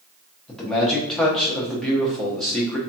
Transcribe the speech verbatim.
At the magic touch of the beautiful, the secret